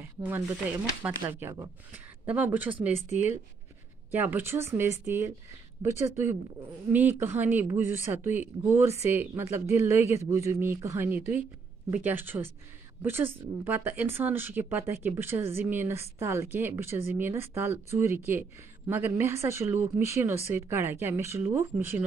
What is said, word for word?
one बह तुम मतलब क्या गो दपान बहुत मेज तील क्या बहुत मेज तील बस तुम मी कहानी बूझू सा तुम गौर से मतलब दिल लगित बूझू मी कहानी तुम बह क्या बस पता इंसान कि पता कि बस जमीनस तल कह बस जमीनस तल चूर कह मगर मे हसा लूख मशीनों सत कड़ा क्या मे लूख मशीनों